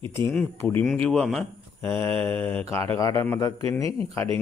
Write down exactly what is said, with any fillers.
ඉතින් පුඩිම් කිව්වම කාට කාටද මතක් වෙන්නේ කඩෙන්